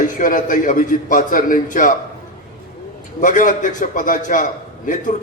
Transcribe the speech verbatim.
ऐश्वर्याताई अभिजित पाचरनेंच्या नगराध्यक्ष पदाच्या नेतृत्व